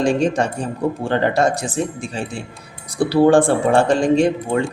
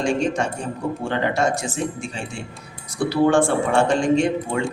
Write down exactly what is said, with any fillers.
लेंगे ताकि हमको पूरा डाटा अच्छे से दिखाई दे। इसको थोड़ा सा बड़ा कर लेंगे, बोल्ड